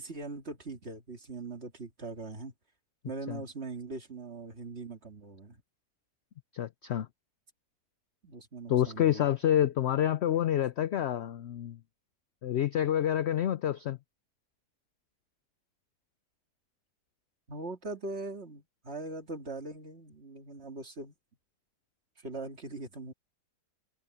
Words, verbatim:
PCM तो ठीक है, पीसीएम में तो ठीक ठाक आए हैं मेरे ना, अच्छा उसमें इंग्लिश में और हिंदी में कम हो गए हैं, अच्छा अच्छा। उसमें तो नुकसान उसके हो गया। हिसाब से तुम्हारे यहाँ पे वो नहीं रहता क्या, रीचेक वगैरह के नहीं होते ऑप्शन? होता तो है, आएगा तो डालेंगे, लेकिन अब उससे फिलहाल के लिए तो